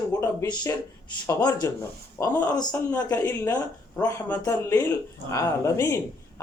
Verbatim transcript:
গোটা বিশ্বের সবার জন্য। ওয়া মা আরসালনাকা ইল্লা রাহমাতাল লিল আলামিন।